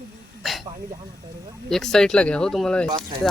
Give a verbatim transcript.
एक साईडला घ्या हो तुम्हाला